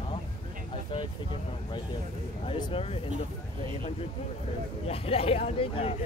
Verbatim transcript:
I started taking from right there. I just remember in the, the eight hundred. Yeah, the eight hundred.